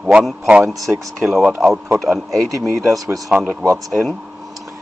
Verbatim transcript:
one point six kilowatt output and eighty meters with one hundred watts in.